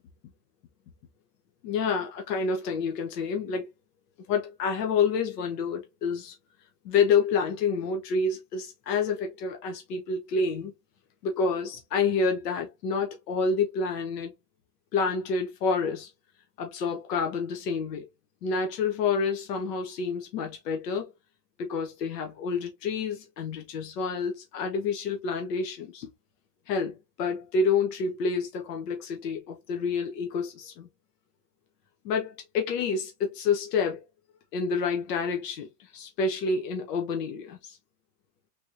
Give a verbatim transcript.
Yeah, a kind of thing you can say. Like, what I have always wondered is whether planting more trees is as effective as people claim, because I hear that not all the planet planted forests absorb carbon the same way. Natural forests somehow seems much better because they have older trees and richer soils. Artificial plantations help, but they don't replace the complexity of the real ecosystem. But at least it's a step in the right direction, especially in urban areas.